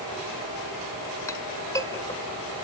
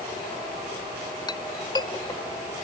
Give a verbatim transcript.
(no speech)